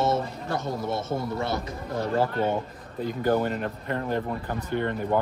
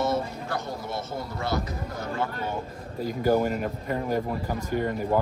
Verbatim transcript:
not hole in the wall, hole in the rock, uh, rock wall that you can go in, and apparently everyone comes here and they walk